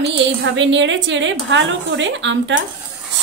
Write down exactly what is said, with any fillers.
আমি এইভাবে নেড়ে চেড়ে ভালো করে আমটা